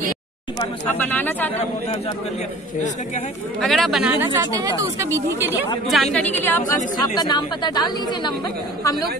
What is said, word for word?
आप बनाना चाहते हैं, इसका क्या है? अगर आप बनाना चाहते हैं तो उसका विधि के लिए जानकारी के लिए आप आपका नाम पता डाल दीजिए, नंबर हम लोग